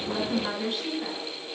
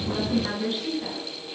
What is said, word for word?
Makin understand that.